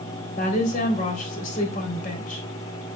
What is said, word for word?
That is Ambrosch asleep on the bench.